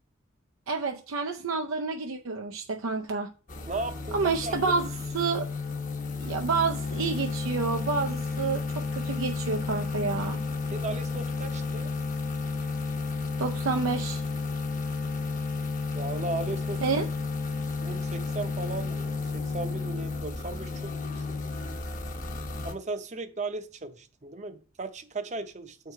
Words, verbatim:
Evet, kendi sınavlarına giriyorum işte kanka. Ne yaptın Ama işte kanka? bazısı ya bazı iyi geçiyor, bazısı çok kötü geçiyor kanka ya. Senin ALES notu kaçtı? doksan beş. Yani ALES notu Senin? benim seksen falan, seksen bir mi, doksan beş çok yüksek. Ama sen sürekli ALES çalıştın değil mi? Kaç kaç ay çalıştın